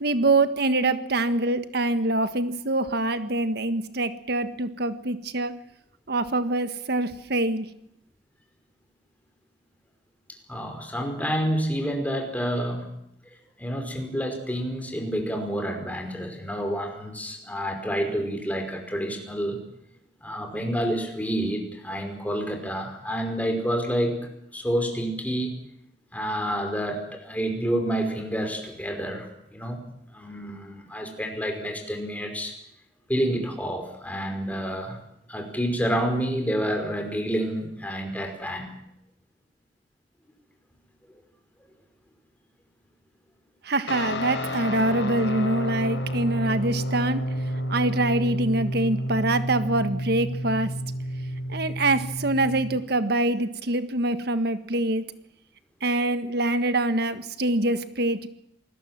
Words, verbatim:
We both ended up tangled and laughing so hard, then the instructor took a picture of our surf fail. Uh, sometimes even that uh, you know simplest things it become more adventurous. You know, once I tried to eat like a traditional uh, Bengali sweet in Kolkata, and it was like so sticky uh, that it glued my fingers together. You know, um, I spent like next ten minutes peeling it off, and uh, uh, kids around me they were uh, giggling uh, in that time. Haha, that's adorable, you know. Like in Rajasthan, I tried eating again paratha for breakfast, and as soon as I took a bite, it slipped my, from my plate and landed on a stranger's plate.